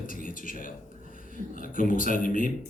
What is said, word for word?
등해 주셔요. 그 목사님이